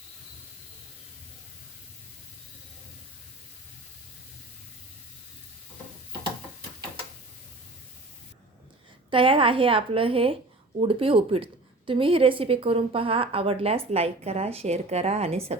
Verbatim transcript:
तयार आहे आपलं हे उडपी उपीट. तुम्ही ही रेसिपी करून पहा. आवडल्यास लाईक करा, शेअर करा आणि सबस्क्राईब